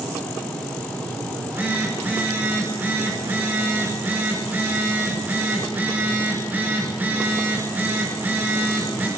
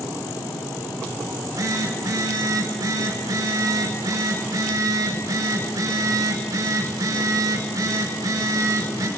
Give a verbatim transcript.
(no speech)